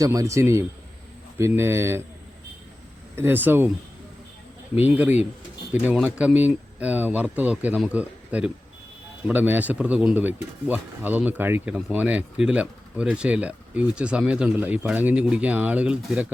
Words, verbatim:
മരിച്ചിനിയും പിന്നെ രസവും മീൻകറിയും പിന്നെ ഉണക്കമീൻ വറുത്തതൊക്കെ നമുക്ക് തരും. നമ്മുടെ മേശപ്പുറത്ത് കൊണ്ടുവയ്ക്കും. വാ, അതൊന്ന് കഴിക്കണം മോനെ, കിടിലം, ഒരു രക്ഷയില്ല. ഈ ഉച്ച സമയത്തുണ്ടല്ലോ ഈ പഴങ്കഞ്ഞി കുടിക്കാൻ ആളുകൾ തിരക്കാണ്.